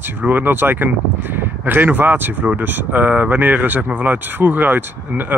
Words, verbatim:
En dat is eigenlijk een, een renovatievloer. Dus uh, wanneer zeg maar, vanuit vroeger uit een uh,